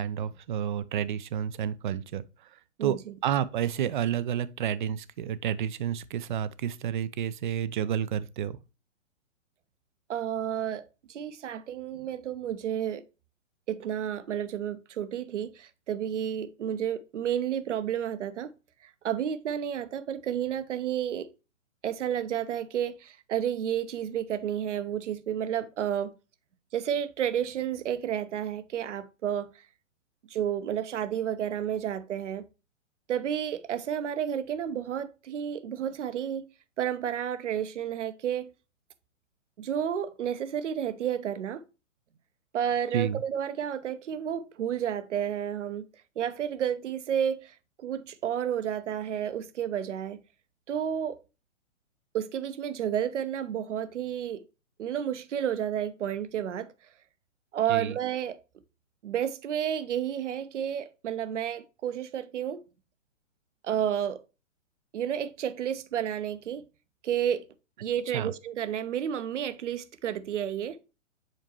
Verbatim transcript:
Kind of a, traditions and culture. तो जी। आप ऐसे अलग-अलग ट्रेडिन्स के ट्रेडिशंस के साथ किस तरीके से जगल करते हो? अ, जी स्टार्टिंग में तो मुझे इतना मतलब जब मैं छोटी थी तभी मुझे मेनली प्रॉब्लम आता था। अभी इतना नहीं आता पर कहीं न कहीं ऐसा लग जाता है कि अरे ये चीज़ भी करनी है, वो चीज़ भी मतलब अ, जैसे ट्रेडिशंस एक रहता है कि आप अ, जो मतलब शादी वग़ैरह में जाते हैं तभी ऐसे हमारे घर के ना बहुत ही बहुत सारी परंपरा और ट्रेडिशन है कि जो नेसेसरी रहती है करना, पर जी, कभी-कभार क्या होता है कि वो भूल जाते हैं हम या फिर गलती से कुछ और हो जाता है उसके बजाय। तो उसके बीच में जगल करना बहुत ही यू नो मुश्किल हो जाता है एक पॉइंट के बाद। और जी, मैं बेस्ट वे यही है कि मतलब मैं कोशिश करती हूँ अ यू नो एक चेकलिस्ट बनाने की कि ये अच्छा, ट्रेडिशन करना है। मेरी मम्मी एटलीस्ट करती है ये।